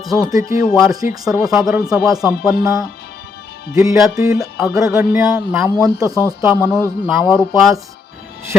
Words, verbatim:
संस्थेची वार्षिक सर्वसाधारण सभा संपन्न. जिल्ह्यातील अग्रगण्य नामवंत संस्था म्हणून नावारूपास